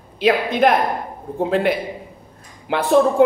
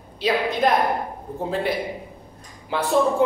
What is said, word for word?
Iktidal, rukun pendek. Maksud rukun